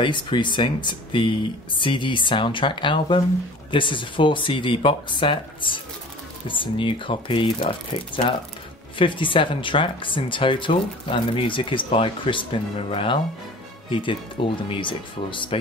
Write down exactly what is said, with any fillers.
Bass Precinct, the C D soundtrack album. This is a four C D box set. This is a new copy that I've picked up. fifty-seven tracks in total, and the music is by Crispin Morel. He did all the music for Space